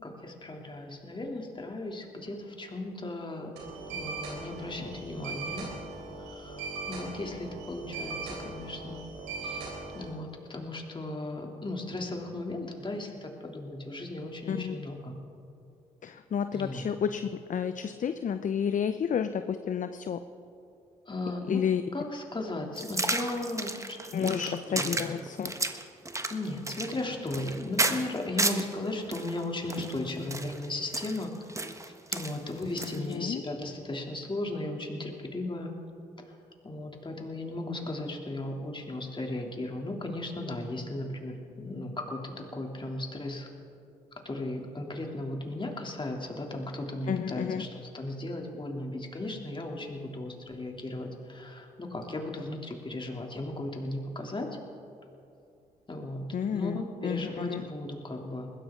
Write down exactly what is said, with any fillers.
Как я справляюсь? Наверно, стараюсь где-то в чём-то, э, не обращать внимания. Вот, если это получается, конечно. Вот, потому что, ну, стрессовых моментов, да, если так подумать, в жизни очень-очень Мгм. много. Ну, а ты вообще Вот. очень, э, чувствительна? Ты реагируешь, допустим, на всё? И А, ну, или как сказать, смотря можешь что. абстрагироваться? Нет, смотря что. Например, я могу сказать, что у меня очень устойчивая нервная система. Вот, и вывести меня из Мгм. себя достаточно сложно, я очень терпеливая. Вот, поэтому я не могу сказать, что я очень остро реагирую. Ну, конечно, да, если, например, ну, какой-то такой прям стресс, который конкретно вот меня касается, да, там кто-то мне Мгм, пытается мгм. что-то там сделать, больно, обидеть, конечно, я очень буду остро реагировать. Ну как, я буду внутри переживать. Я могу этого не показать вот, но М, мгм, переживать мгм. буду как бы.